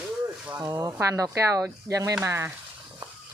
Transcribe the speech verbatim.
โอ้ควันดอกแก้วยังไม่มา